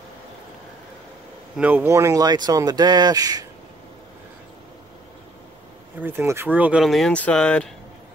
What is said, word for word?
No warning lights on the dash. Everything looks real good on the inside.